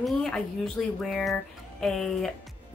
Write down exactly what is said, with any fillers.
Me, I usually wear a